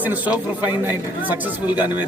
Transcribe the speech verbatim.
so far fine successful గానే